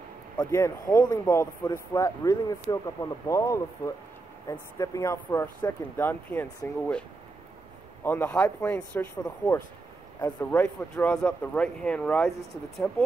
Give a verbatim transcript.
Again, holding ball, the foot is flat, reeling the silk up on the ball of the foot, and stepping out for our second Dan Pian, single whip. On the high plane, search for the horse. As the right foot draws up, the right hand rises to the temple.